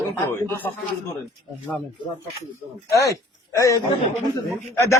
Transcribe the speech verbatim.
এই এই